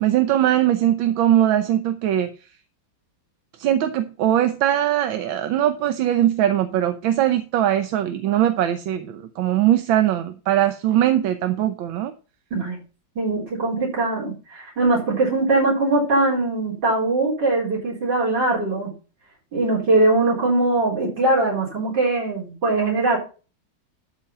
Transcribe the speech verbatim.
me siento mal, me siento incómoda, siento que siento que o está, eh, no puedo decir enfermo, pero que es adicto a eso y no me parece como muy sano para su mente tampoco, ¿no? Ay, sí, qué complicado. Además, porque es un tema como tan tabú que es difícil hablarlo. Y no quiere uno como, y claro, además como que puede generar